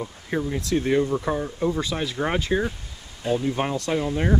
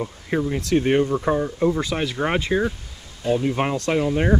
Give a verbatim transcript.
Here we can see the overcar oversized garage here. All new vinyl siding on there.